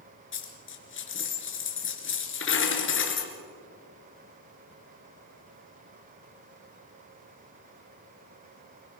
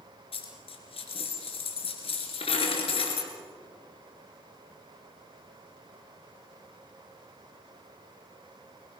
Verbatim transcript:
(no speech)